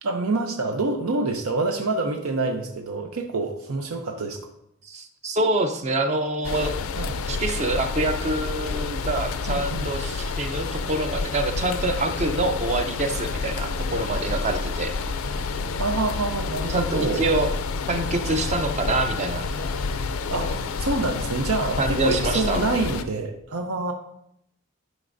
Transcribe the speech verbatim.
あ、見ました。どう、どうでした？私まだ見てないんですけど、結構面白かったですか？そうですね、あの、キス、悪役がちゃんと死ぬところまで、なんかちゃんとね悪の終わりですみたいなところまで描かれてて、ああ、ちゃんとなるほど。一応完結したのかなみたいなあ、そうなんですね。じゃあ、感じ結構はしました。エピソードナインで、ああ、